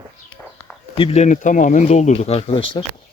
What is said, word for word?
Diplerini tamamen doldurduk arkadaşlar.